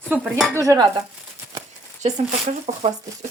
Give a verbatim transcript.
Супер, я дуже рада. Зараз вам покажу, похвастаюсь.